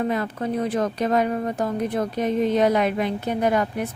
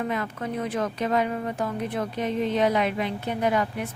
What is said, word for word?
मैं आपको new job के बारे में बताऊंगी जो कि आई हुई है अलाइड बैंक के अंदर। आपने इस